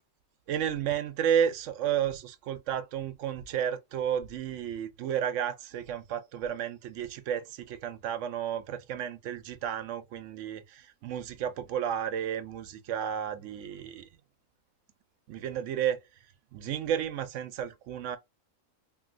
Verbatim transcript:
E nel mentre so- eh, ho ascoltato un concerto di due ragazze che hanno fatto veramente dieci pezzi che cantavano praticamente il gitano, quindi musica popolare, musica di... mi viene da dire zingari, ma senza alcuna...